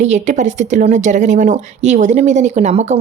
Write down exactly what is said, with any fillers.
ఎట్టి పరిస్థితుల్లోనూ జరగనివ్వను. ఈ వదిన మీద నీకు నమ్మకం